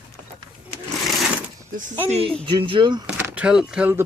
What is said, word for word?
This is and the ginger. Tell tell the